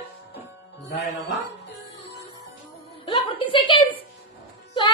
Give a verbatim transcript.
Dahil naman? Wala, fourteen seconds!